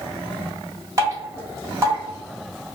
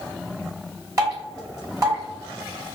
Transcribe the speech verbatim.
(no speech)